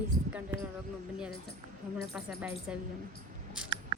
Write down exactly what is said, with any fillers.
Container વ્લોગમાં બન્યા રહેજો. હમણાં પાછા બહાર જાવી અમે.